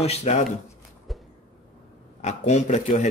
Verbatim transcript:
mostrado a compra que eu